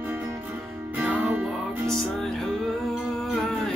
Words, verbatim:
When I walk beside her,